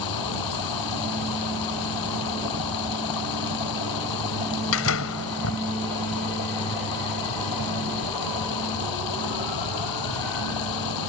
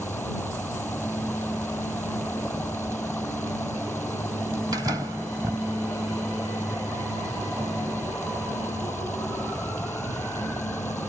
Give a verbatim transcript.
(no speech)